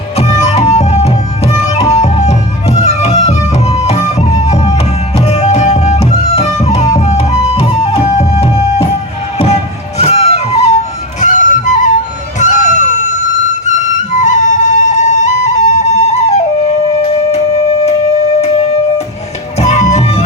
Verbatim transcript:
(no speech)